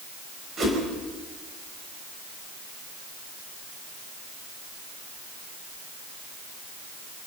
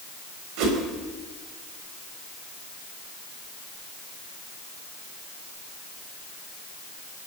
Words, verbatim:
(no speech)